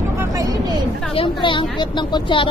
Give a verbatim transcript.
Siyempre, ang cute ng kutsara.